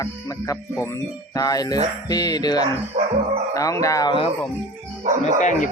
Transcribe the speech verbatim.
นะครับผมชายเลิฟพี่เดือนน้องดาวนะครับผมไม่แป้งหยิบ